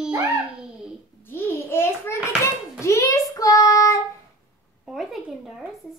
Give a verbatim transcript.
G is for the G Squad. Or the Gindaris is